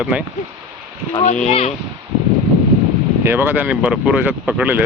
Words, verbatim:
नाही. आणि हे बघा त्यांनी भरपूर याच्यात पकडलेले आहेत.